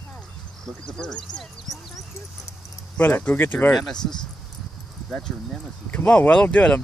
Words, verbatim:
Look at the bird. Willow, go get the bird. Nemesis. That's your nemesis. Come on, Willow, do it. I'm